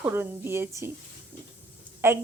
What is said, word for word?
ফোড়ন দিয়েছি।